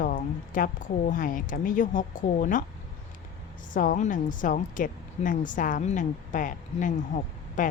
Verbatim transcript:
สองจับคู่ให้ก็มีอยู่หกคู่เนาะสอง หนึ่ง สอง เจ็ด หนึ่ง สาม หนึ่ง แปด หนึ่ง หก แป